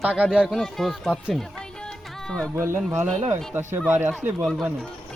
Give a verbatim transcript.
টাকা দেওয়ার কোনো খোঁজ পাচ্ছি না। বললেন ভালো হলো, তা সে বাড়ি আসলে বলবেন।